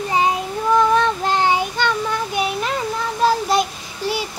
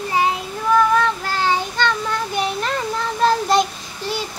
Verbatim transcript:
Lại ngô về không gầy nó nó bên đây li